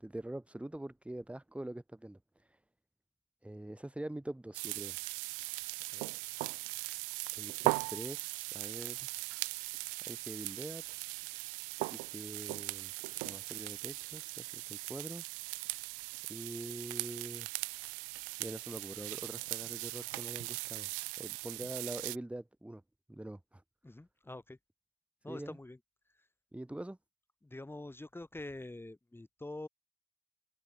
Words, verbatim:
de terror absoluto porque te da asco de lo que estás viendo. Eh, esa sería mi top dos, yo creo. El top tres, a ver. Ahí se Evil Dead. Dice La Masacre de Texas, sesenta y cuatro. Y. Ya no se me ocurre otras sagas de terror que me hayan gustado. Eh, pondría la Evil Dead uno, de nuevo. Ujú. Ah, ok. No, Sí, está ya. muy bien. ¿Y en tu caso? Digamos, yo creo que mi top